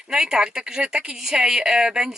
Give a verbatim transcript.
No i tak, także taki dzisiaj e, będzie